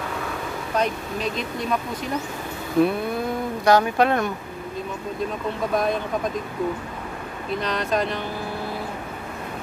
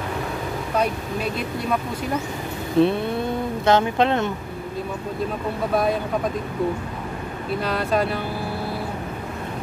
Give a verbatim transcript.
Five, megit lima po sila. Hmm, dami pala naman. Lima po, lima pong babae ang kapatid ko. Inasa ng